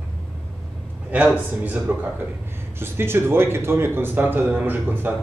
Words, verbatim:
L sam izabrao kakav je. Što se tiče dvojke, to mi je konstanta da ne može konstantno